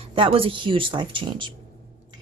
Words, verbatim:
That was a huge life change.